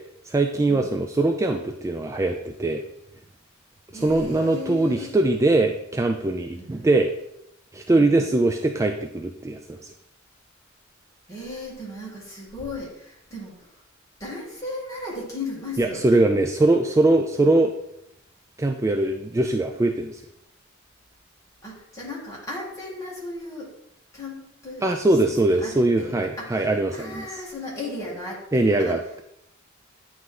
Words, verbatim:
最近はそのソロキャンプっていうのが流行ってて、その名の通り一人でキャンプに行って一人で過ごして帰ってくるっていうやつなんですよ。えー、でもなんかすごい。でも男性ならできるますよ。いや、それがね、ソロソロソロキャンプやる女子が増えてるんですよ。あ、じゃあなんか安全なそういうキャンプ。あ、そうですそうです。そういうはいはいありますあります。そのエリアがあって。エリアがあって。